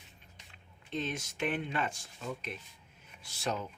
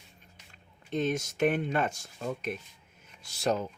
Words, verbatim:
is ten knots. Okay, so